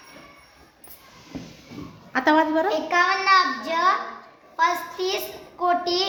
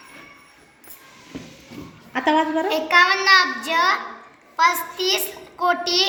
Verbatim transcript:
आता वाच बरं. एकावन्न अब्ज पस्तीस कोटी